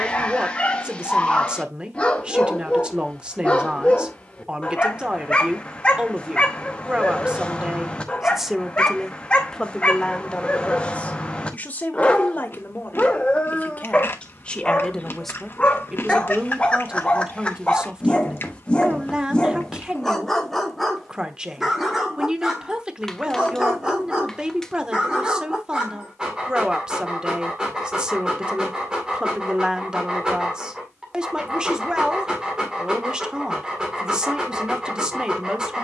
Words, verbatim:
"What?" said the Sunlight suddenly, shooting out its long snail's eyes. "I'm getting tired of you, all of you. Grow up some day," said Cyril bitterly, plumping the lamb down on the grass. "You shall say whatever you like in the morning, if you can," she added in a whisper. It was a gloomy party that went home through the soft evening. "Oh, lamb, how can you?" cried Jane, "when you know perfectly well your own little baby brother that you're so fond of." "Grow up some day," said Cyril bitterly, plumping the lamb down on the grass. "Boys might wish as well." They all wished hard, for the sight was enough to dismay the most